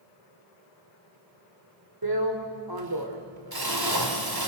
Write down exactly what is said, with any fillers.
Drill on door.